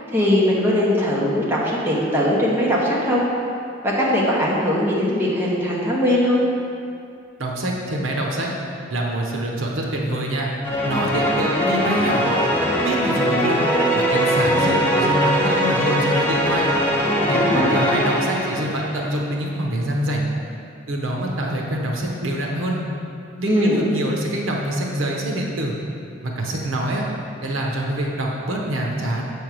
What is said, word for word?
thì mình có nên thử đọc sách điện tử trên máy đọc sách không? Và cách này có ảnh hưởng gì đến việc hình thành thói quen không? Đọc sách trên máy đọc sách là một sự lựa chọn rất tuyệt vời nha. Nó tiện lợi như máy nhỏ, pin thì dồi dào và ánh sáng sẽ giúp bạn tận hưởng hơn trong điện thoại. Nhưng mà máy đọc sách sẽ giúp bạn tận dụng đến những khoảng thời gian rảnh, từ đó mà tạo thói quen đọc sách đều đặn hơn. Việc kết hợp Ừm, nhiều sách cách đọc như sách giấy, sách điện tử và cả sách nói á, sẽ làm cho cái việc đọc bớt nhàm chán